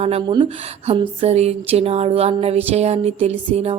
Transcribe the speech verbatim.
ప్రాణమును సంహరించినాడు అన్న విషయాన్ని తెలిసిన